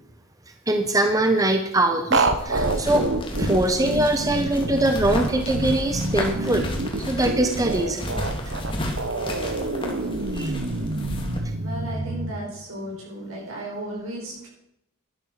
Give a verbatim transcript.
and some are night owls. So, forcing yourself into the wrong category is painful. So, that is the reason. Well, I think that's so true. Like, I always